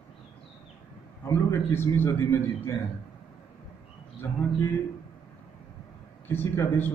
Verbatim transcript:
हम लोग इक्कीसवीं सदी में जीते हैं, जहाँ की किसी का भी